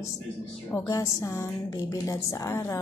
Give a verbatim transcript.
Hugasan, baby lad sa araw.